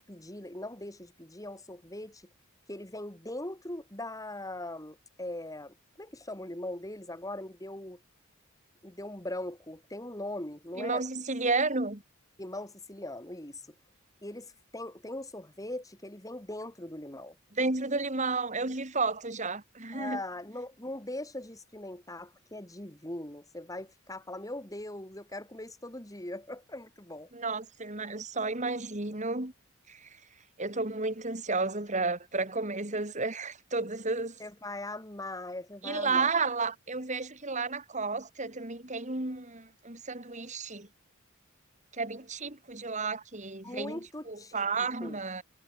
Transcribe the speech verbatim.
pedir, não deixa de pedir, é um sorvete que ele vem dentro da... É, como é que chama o limão deles agora? Me deu, me deu um branco. Tem um nome. Não limão é? siciliano? Limão siciliano, isso. Eles têm, têm um sorvete que ele vem dentro do limão. Dentro do limão, eu vi foto já. Ah, não, não deixa de experimentar, porque é divino. Você vai ficar, falar, meu Deus, eu quero comer isso todo dia. É muito bom. Nossa, eu só imagino. Eu tô muito ansiosa para para comer essas, todas essas. Você vai amar, você vai E amar. lá, lá, eu vejo que lá na costa também tem um, um sanduíche que é bem típico de lá, que vem Muito tipo típico. parma.